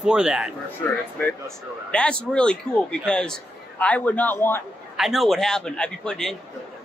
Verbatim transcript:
for that. For sure, it's made industrial. That's really cool because I would not want, I know what happened. I'd be putting in